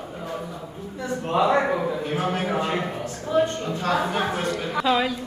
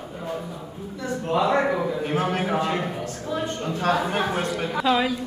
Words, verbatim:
Imam ne How are you?